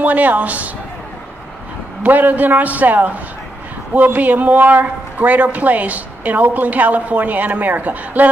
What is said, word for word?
someone else, better than ourselves, will be a more greater place in Oakland, California, and America. Let